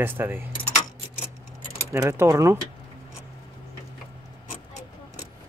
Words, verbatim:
esta de, de retorno.